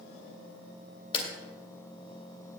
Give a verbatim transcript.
(no speech)